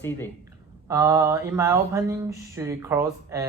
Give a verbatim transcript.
city. Uh, in my opening, she closed a